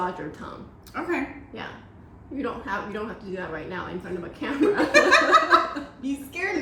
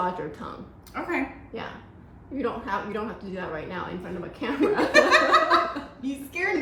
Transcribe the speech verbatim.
massage your tongue. Okay. Yeah. You don't have you don't have to do that right now in front of a camera. You scared me.